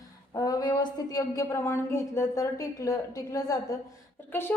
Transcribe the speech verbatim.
व्यवस्थित योग्य प्रमाण घेतलं तर टिकलं टिकलं जातं. तर कशी